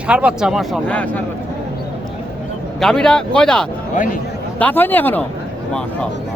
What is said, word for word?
ষাঁড় বাচ্চা মাশাআল্লাহ। হ্যাঁ ষাঁড় বাচ্চা। গাভীটা কয় দাঁত? হয়নি। দাঁত হয়নি এখনো? মাশাআল্লাহ।